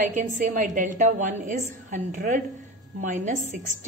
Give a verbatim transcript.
I can say my delta one is one hundred minus sixty.